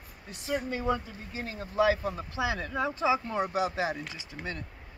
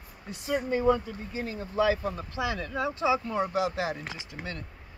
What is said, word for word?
They certainly weren't the beginning of life on the planet, and I'll talk more about that in just a minute.